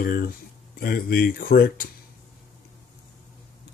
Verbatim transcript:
the correct